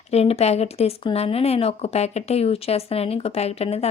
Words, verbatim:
రెండు ప్యాకెట్లు తీసుకున్నాను. నేను ఒక ప్యాకెటే యూజ్ చేస్తానండి. ఇంకో ప్యాకెట్ అనేది